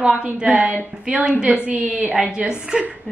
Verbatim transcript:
Walking Dead, feeling dizzy, I just